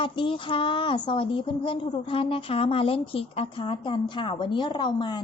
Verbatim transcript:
สวัสดีค่ะสวัสดีเพื่อนๆทุกๆท่านนะคะมาเล่นพิกอาคาร์ดกันค่ะวันนี้เรามา